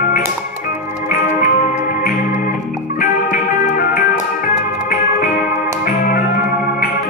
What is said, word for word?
(no speech)